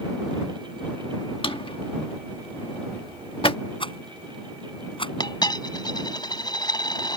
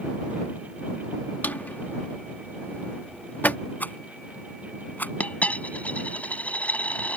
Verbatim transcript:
(no speech)